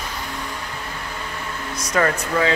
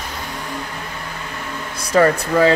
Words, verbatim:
Starts right